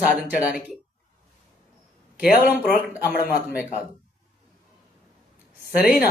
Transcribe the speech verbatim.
సాధించడానికి కేవలం ప్రోడక్ట్ అమ్మడం మాత్రమే కాదు, సరైన